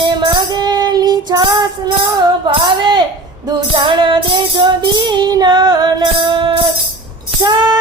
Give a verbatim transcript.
માગેલી છાસ ન ભાવે દુજાણા દેજો દીનાનાથ.